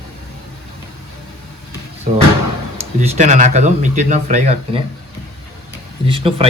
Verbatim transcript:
So ಇದಿಷ್ಟೇ ನಾನು ಹಾಕೋದು, ಮಿಕ್ಕಿದ್ನ ಫ್ರೈಗೆ ಹಾಕ್ತೀನಿ. ಇದಿಷ್ಟು ಫ್ರೈ